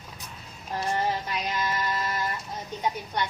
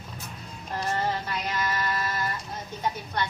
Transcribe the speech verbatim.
uh, kayak uh, tingkat inflasi